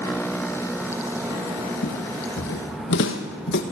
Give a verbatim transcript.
(no speech)